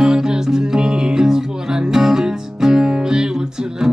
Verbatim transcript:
Just to me, it's what I needed to do. They were telling